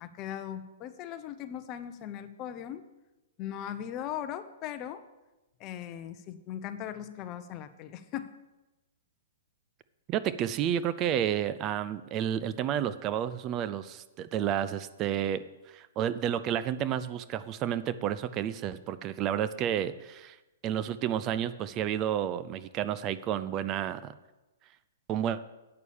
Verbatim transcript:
ha quedado pues en los últimos años en el podium. No ha habido oro, pero eh, sí, me encanta verlos clavados en la tele. Fíjate que sí, yo creo que am, el, el tema de los clavados es uno de los de, de las este o de, de lo que la gente más busca, justamente por eso que dices, porque la verdad es que en los últimos años, pues sí ha habido mexicanos ahí con buena, con buena